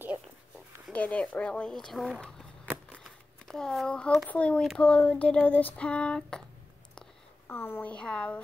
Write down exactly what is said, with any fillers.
get, get it ready to go. Hopefully we pull a Ditto this pack. Um, we have